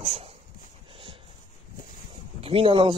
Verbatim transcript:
Gmina nam